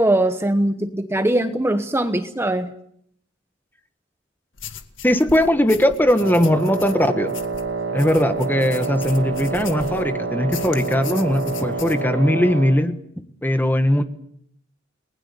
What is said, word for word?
o se multiplicarían como los zombies, ¿sabes? Sí se puede multiplicar, pero a lo mejor no tan rápido. Es verdad, porque o sea, se multiplican en una fábrica. Tienes que fabricarlos en una, puedes fabricar miles y miles, pero en un